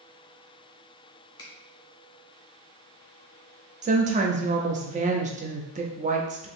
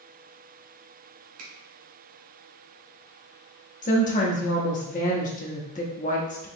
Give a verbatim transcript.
Sometimes he almost vanished in the thick white